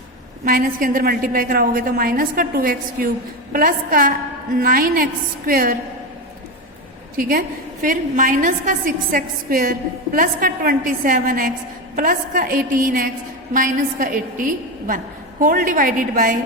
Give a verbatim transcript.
minus के अंदर multiply कराओगे तो माइनस का टू एक्स क्यूब प्लस का नाइन एक्स स्क्वेयर, ठीक है, फिर माइनस का सिक्स एक्स स्क्वेयर प्लस का ट्वेंटी सेवन एक्स प्लस का एटीन एक्स माइनस का eighty one whole divided by